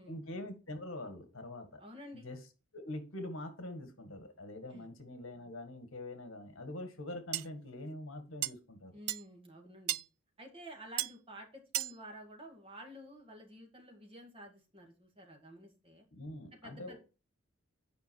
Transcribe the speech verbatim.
ఇంకేమి తినరు వాళ్ళు తర్వాత. అవునండి. జస్ట్ లిక్విడ్ మాత్రమే తీసుకుంటారు. అదేదో మంచి నీళ్ళైనా గానీ, ఇంకేవైనా గానీ. అది కూడా షుగర్ కంటెంట్ లేనివి మాత్రమే తీసుకుంటారు. హ్మ్. అవునండి. అయితే అలాంటివి పాటించడం ద్వారా గూడా వాళ్ళు వాళ్ళ జీవితంలో విజయం సాధిస్తున్నారు చూసారా గమనిస్తే. హ్మ్. అంటే పెద్ద అంటే పెద్ద